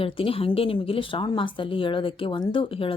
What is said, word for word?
ಹೇಳ್ತೀನಿ. ಹಾಗೆ ನಿಮಗೆ ಇಲ್ಲಿ ಶ್ರಾವಣ ಮಾಸದಲ್ಲಿ ಹೇಳೋದಕ್ಕೆ ಒಂದು ಹೇಳೋ